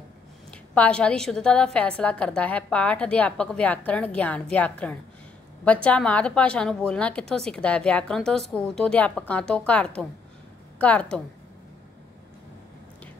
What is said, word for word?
ਭਾਸ਼ਾ ਦੀ ਸ਼ੁੱਧਤਾ ਦਾ ਫੈਸਲਾ ਕਰਦਾ ਹੈ। ਪਾਠ ਅਧਿਆਪਕ ਵਿਆਕਰਣ ਗਿਆਨ। ਵਿਆਕਰਣ ਬੱਚਾ ਮਾਤ ਭਾਸ਼ਾ ਨੂੰ ਬੋਲਣਾ ਕਿੱਥੋਂ ਸਿੱਖਦਾ ਹੈ? ਵਿਆਕਰਣ ਤੋਂ, ਸਕੂਲ ਤੋਂ, ਅਧਿਆਪਕਾਂ ਤੋਂ, ਘਰ ਤੋਂ। ਘਰ ਤੋਂ